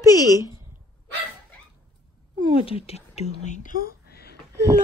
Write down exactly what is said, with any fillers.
Puppy. What are they doing, huh? Look.